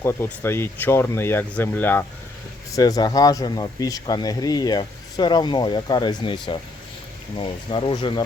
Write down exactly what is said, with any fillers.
тут стоїть чорний, як земля, все загажено, пічка не гріє, все одно, яка різниця. Ну, знаружи